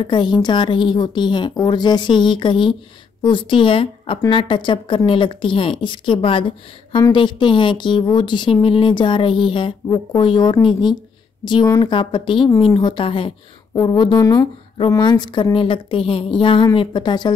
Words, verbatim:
कहीं जा रही होती है और जैसे ही कहीं पूछती है अपना टचअप करने लगती हैं। इसके बाद हम देखते हैं कि वो जिसे मिलने जा रही है वो कोई और नहीं जीवन का पति मिन होता है और वो दोनों रोमांस करने लगते हैं। यहाँ हमें पता चल